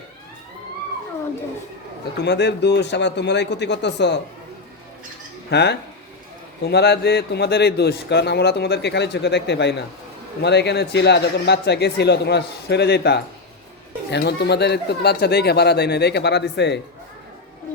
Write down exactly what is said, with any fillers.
তোমাদের দোষ, আবার তোমরাই ক্ষতি করতেছ। হ্যাঁ, তোমরা যে তোমাদেরই দোষ, কারণ আমরা তোমাদেরকে খালি চোখে দেখতে পাই না। তোমরা এখানে ছিলা যখন বাচ্চা গেছিল, তোমরা সরে যেতা। এখন তোমাদের বাচ্চা দেখে ভাড়া দেয় না, দেখে ভাড়া দিছে।